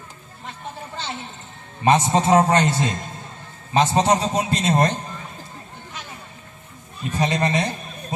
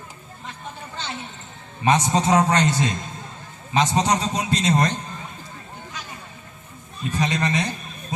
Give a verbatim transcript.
মাছ পথাৰৰ পৰা আহিছে মাছ পথাৰটো কোন পিনে হয় ইফালে মানে